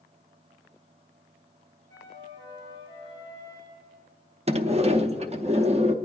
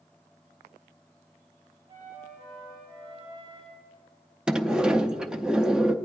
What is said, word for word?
(no speech)